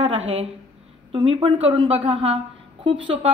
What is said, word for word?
आहे, तुम्ही पण करून बघा. हा खूप सोपा